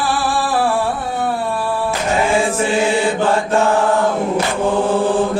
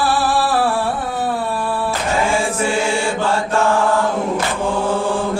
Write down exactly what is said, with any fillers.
कैसे बताऊं